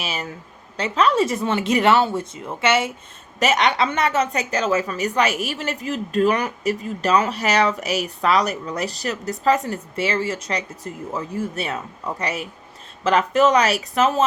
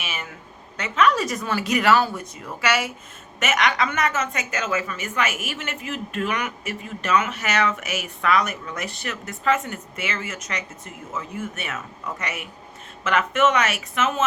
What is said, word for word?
and they probably just want to get it on with you, okay? That I, I'm not gonna take that away from you. It's like, even if you don't, if you don't have a solid relationship, this person is very attracted to you, or you them, okay? But I feel like someone